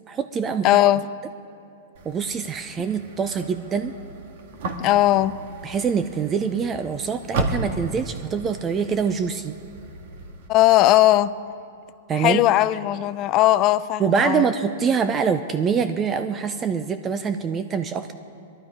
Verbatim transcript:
حطي بقى مكعب اه. زبده، وبصي سخني الطاسه جدا، اه. بحيث انك تنزلي بيها العصاره بتاعتها ما تنزلش، فتفضل طريه كده وجوسي. اه. اه. حلو فاهماني؟ قوي الموضوع ده، اه اه فاهمه وبعد ما اه. تحطيها بقى، لو كميه كبيره قوي وحاسه ان الزبده مثلا كميتها مش اكتر،